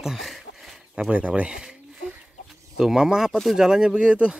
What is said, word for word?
Tak, tak boleh, tak boleh. Tuh, mama apa tuh jalannya begitu tuh?